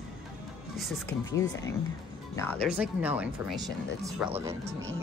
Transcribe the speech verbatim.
This is confusing. No, there's like no information that's relevant to me.